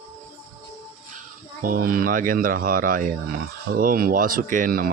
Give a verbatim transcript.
ఓం నాగేంద్రహారాయ నమః. ఓం వాసుకే నమః.